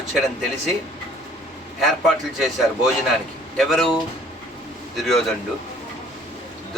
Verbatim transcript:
వచ్చాడని తెలిసి ఏర్పాట్లు చేశారు భోజనానికి. ఎవరు? దుర్యోధనుడు,